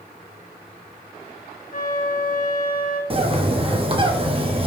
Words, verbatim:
(no speech)